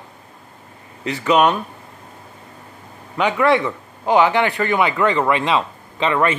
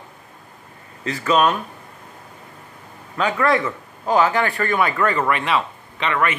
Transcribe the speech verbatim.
is gone. McGregor. Oh, I gotta show you McGregor right now. Got it right here.